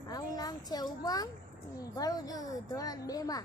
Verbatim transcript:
મારું નામ છે ઉમંગ, ભરૂચ ધોરણ બે માં.